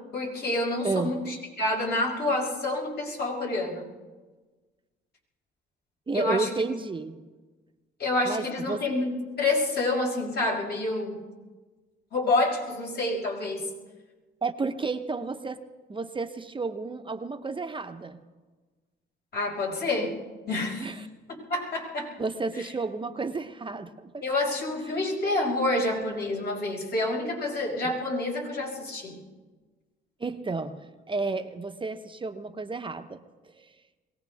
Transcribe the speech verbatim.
Porque eu não sou muito Hã. chegada na atuação do pessoal coreano. Eu É, eu acho que eles entendi. eu acho que Mas eles não voc têm muita expressão, assim, sabe, meio robóticos, não sei, talvez. É porque então você ass você assistiu algum alguma coisa errada. Ah, pode ser. Você assistiu alguma coisa errada. Eu assisti um filme de terror japonês uma vez, foi a única coisa japonesa que eu já assisti. Então, eh, você assistiu alguma coisa errada.